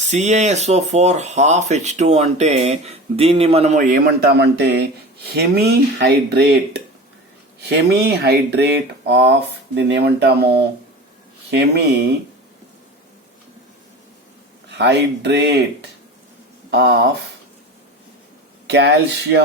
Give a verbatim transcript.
C A S oh four half H two అంటే దీన్ని మనము ఏమంటామంటే హెమీహైడ్రేట్ హెమీహైడ్రేట్ ఆఫ్ దీన్ని ఏమంటాము హెమీ హైడ్రేట్ ఆఫ్ కాల్షియం